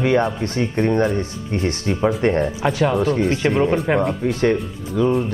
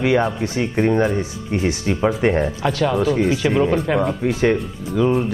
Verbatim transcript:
भी आप किसी क्रिमिनल की हिस्ट्री पढ़ते हैं, अच्छा, तो, तो पीछे ब्रोकन फैमिली पीछे जरूर